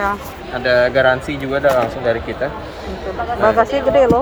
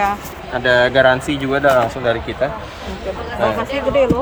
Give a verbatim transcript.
Ya. Ada garansi juga dah langsung dari kita. Bagasinya gede loh.